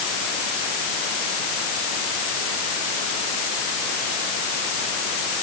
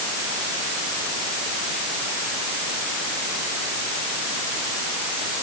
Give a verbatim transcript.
(no speech)